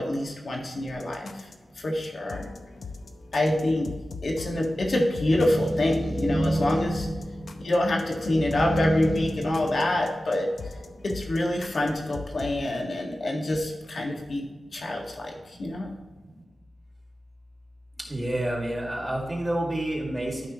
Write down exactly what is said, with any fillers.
at least once in your life, for sure. I think it's an it's a beautiful thing, you know, as long as you don't have to clean it up every week and all that, but it's really fun to go play in and, and just kind of be childlike, you know? Yeah, I mean, I think that will be amazing.